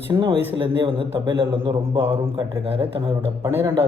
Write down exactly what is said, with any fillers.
சின்ன வயசுலேருந்தே வந்து தபேலாவில் வந்து ரொம்ப ஆர்வம் காட்டிருக்காரு. தன்னோட பன்னிரெண்டாவது